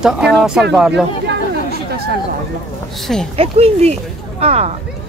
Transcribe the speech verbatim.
a salvarlo. È riuscito a salvarlo. Sì. E quindi ah,